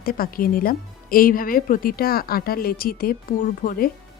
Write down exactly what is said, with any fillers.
পাকিয়ে নিলাম। এইভাবে প্রতিটা আটার লেচিতে পুর ভরে